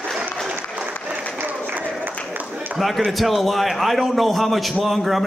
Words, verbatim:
I'm not going to tell a lie. I don't know how much longer I'm